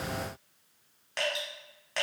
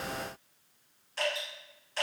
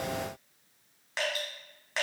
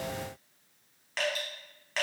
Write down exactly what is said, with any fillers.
(no speech)